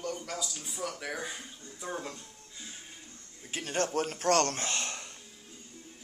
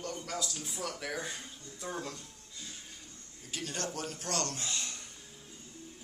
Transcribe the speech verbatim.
Load moused in the front there, the third one. But getting it up wasn't a problem.